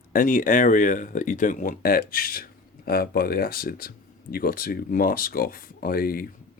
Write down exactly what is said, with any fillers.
any area that you don't want etched uh, by the acid, you got to mask off, that is